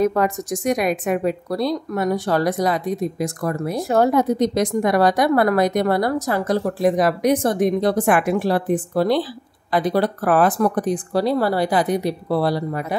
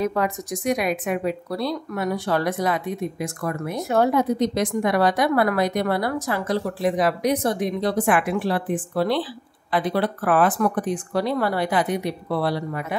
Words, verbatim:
ఈ పార్ట్స్ వచ్చేసి right side పెట్టుకొని మనం షోల్డర్స్ ఇలా అతికి తిప్పేసుకోవడమే. షోల్డర్ అతికి తిప్పేసిన తర్వాత మనం అయితే మనం చంకలు కుట్టలేదు కాబట్టి సో దీనికి ఒక సాటిన్ క్లాత్ తీసుకొని అది కూడా క్రాస్ ముక్క తీసుకొని మనం అయితే అతికి తిప్పుకోవాలన్నమాట.